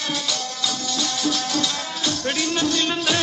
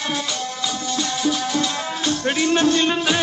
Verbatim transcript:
Ready,